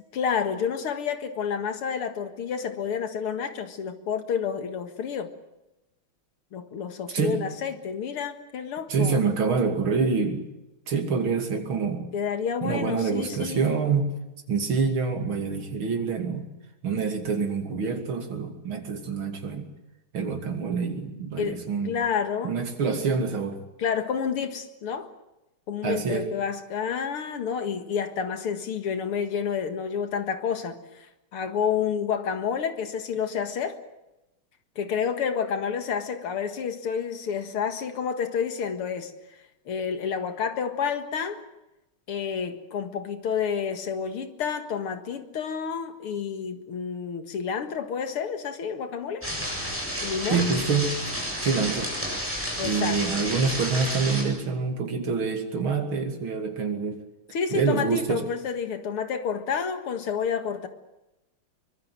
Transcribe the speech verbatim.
Claro, yo no sabía que con la masa de la tortilla se podían hacer los nachos, si los corto y los, y los frío, los, los sofrío en Sí, aceite. Mira, qué sí, se me loco. acaba de ocurrir y sí, podría ser como Quedaría una bueno, buena sí, sí. degustación, sencillo, vaya digerible, no, no necesitas ningún cubierto, solo metes tu nacho en el guacamole y vaya, es El- un, una claro, explosión de sabor. claro, es como un dips, ¿no? Como un Así este, que es. vas- ah, ¿no? Y, y hasta más sencillo y no me lleno de, no llevo tanta cosa. Hago un guacamole, que ese sí lo sé hacer, que creo que el guacamole se hace, a ver si estoy, si es así como te estoy diciendo, es el, el aguacate o palta, eh, con poquito de cebollita, tomatito y mm, cilantro, puede ser, es así el guacamole, y Sí, limón, justo cilantro. Y exacto. algunas personas también le echan un poquito de tomate, eso ya depende de, Sí, sí, de los tomatito, gustos. por eso dije, tomate cortado con cebolla cortada.